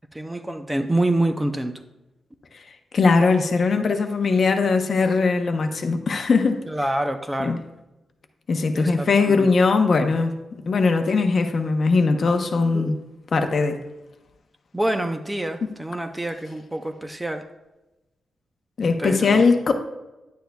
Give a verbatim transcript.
Estoy muy contento, muy, muy contento. Claro, el ser una empresa familiar debe ser eh, lo máximo. Claro, claro, Y si tu jefe es exactamente. gruñón, bueno, bueno, no tienen jefe, me imagino, todos son parte de... Bueno, mi tía, tengo una tía que es un poco especial, pero Especial, co-